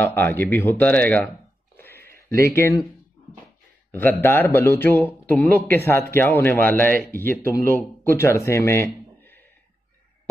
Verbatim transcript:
आगे भी होता रहेगा। लेकिन गद्दार बलोचों, तुम लोग के साथ क्या होने वाला है ये तुम लोग कुछ अरसे में